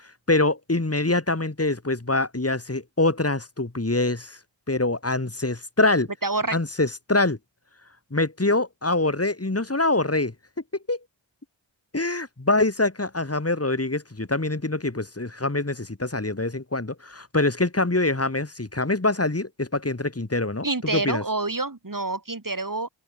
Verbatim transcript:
pero inmediatamente después va y hace otra estupidez, pero ancestral, Vete a borrar. ancestral. Metió a Borré, y no solo a Borré, va y saca a James Rodríguez, que yo también entiendo que pues eh, James necesita salir de vez en cuando, pero es que el cambio de James, si James va a salir, es para que entre Quintero, ¿no? ¿Tú qué Quintero, opinas? obvio. No, Quintero